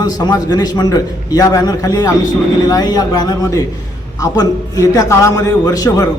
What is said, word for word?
समाज गणेश मंडळ या बॅनरखाली आम्ही सुरू केलेला आहे। या बॅनरमध्ये आपण येत्या काळामध्ये वर्षभर